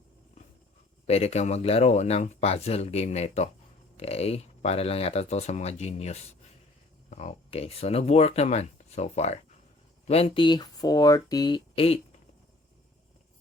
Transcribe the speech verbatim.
pwede kang maglaro ng puzzle game na ito. Okay? Para lang yata ito sa mga genius. Okay. So, nag-work naman so far. twenty forty-eight.